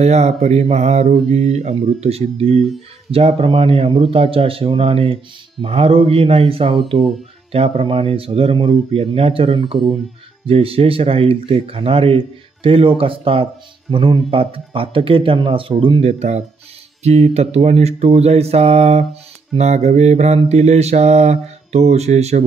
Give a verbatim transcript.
या परी महारोगी अमृतसिद्धी. ज्याप्रमाणे अमृताच्या सेवनाने महारोगी नाहीसा होतो, त्याप्रमाणे स्वधर्मरूप यज्ञाचरण करून जे शेष राहील ते खाणारे ते लोक असतात. म्हणून पात पातके त्यांना सोडून देतात. की तत्वनिष्ठो जैसा नागवे भ्रांतिलेशा तो शेष